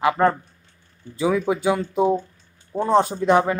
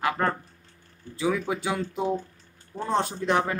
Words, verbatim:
আপনার জমি পর্যন্ত কোনো অসুবিধা হবে না।